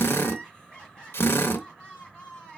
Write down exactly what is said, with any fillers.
(no speech)